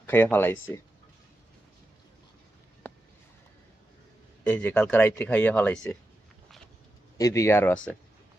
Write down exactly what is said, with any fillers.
খাইয়া ফেলাইছে। এই যে কালকে রাইতে খাইয়া ফেলাইছে, এদিকে আরো আছে।